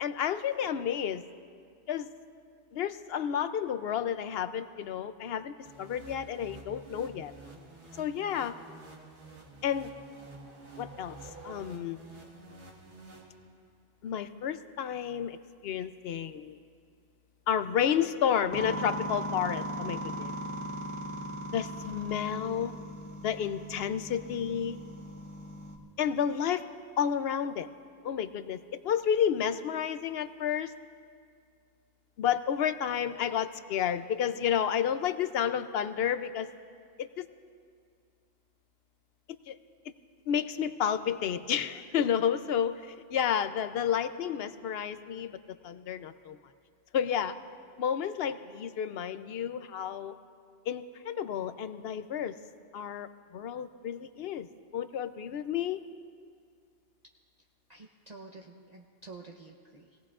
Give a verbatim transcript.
And I was really amazed because there's a lot in the world that I haven't, you know, I haven't discovered yet and I don't know yet. So yeah, and what else? Um, my first time experiencing a rainstorm in a tropical forest. Oh my goodness. The smell, the intensity, and the life all around it. Oh my goodness. It was really mesmerizing at first, but over time I got scared because, you know, I don't like the sound of thunder because it just it ju- it makes me palpitate, you know. So yeah, the the lightning mesmerized me, but the thunder not so much. So yeah, moments like these remind you how incredible and diverse our world really is. Won't you agree with me? I totally and totally agree.